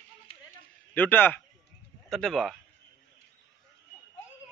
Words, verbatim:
দেউতা তাতে বা